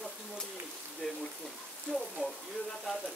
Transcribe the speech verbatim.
つもりで持ち込んで、今日も夕方あたり